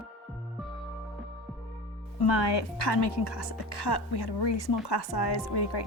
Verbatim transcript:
My pan making class at the Cut, we had a really small class size, really great